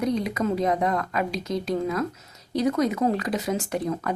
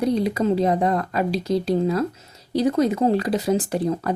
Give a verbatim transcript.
கத்திரி இழுக்க முடியாதா அப்படி கேட்டிங்கன்னா இதுக்கும் இதுக்கும் உங்களுக்கு டிஃப்ரென்ஸ் தெரியும்.